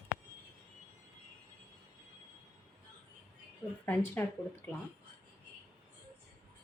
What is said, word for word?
ஒரு French not கொடுத்துக்கலாம்.